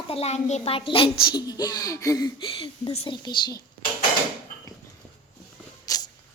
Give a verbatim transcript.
आता लांडगे पाटलांची दुसरे पिशवी